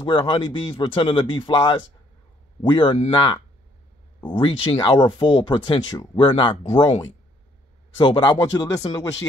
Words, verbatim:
We're honeybees pretending to be flies. We are not reaching our full potential. We're not growing. So, but I want you to listen to what she